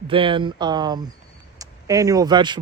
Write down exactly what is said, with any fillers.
than um, annual vegetable